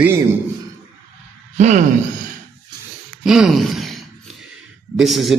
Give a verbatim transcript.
Beam. Hmm. Hmm. This is